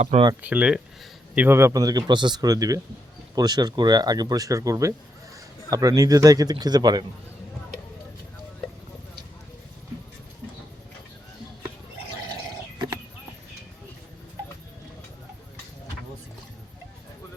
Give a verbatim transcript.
আপনারা খেলে এইভাবে আপনাদেরকে প্রসেস করে দিবে, পরিষ্কার করে আগে পরিষ্কার করবে, আপনারা নির্দ্বিধায় খেতে খেতে পারেন।